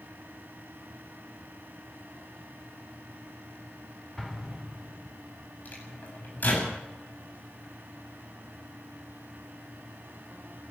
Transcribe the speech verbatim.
(no speech)